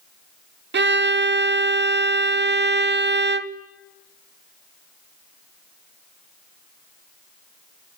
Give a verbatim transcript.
(no speech)